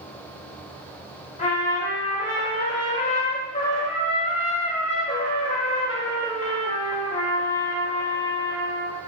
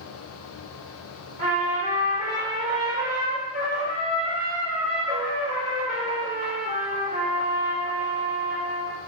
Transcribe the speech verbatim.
(no speech)